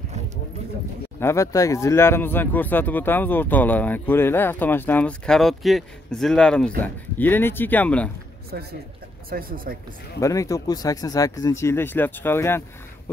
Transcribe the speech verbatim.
Navbatdagi zillarimizdan ko'rsatib o'tamiz o'rtoqlar. Mana ko'ringlar, avtomashinamiz karotki zillarimizdan. Yili necha ekan bular? sakson sakkiz. bir ming to'qqiz yuz sakson sakkizinchi yilda ishlab chiqarilgan